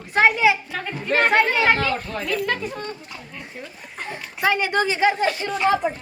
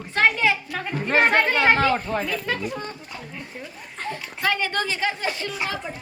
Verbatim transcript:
सायले दोघी घर फिरून आपण